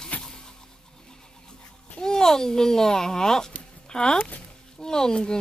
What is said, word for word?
엉엉아. 어? 엉엉.